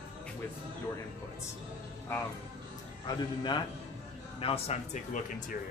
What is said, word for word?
with your inputs. Um, other than that, now it's time to take a look interior.